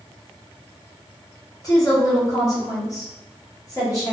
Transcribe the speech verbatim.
"'Tis of little consequence," said the sheriff.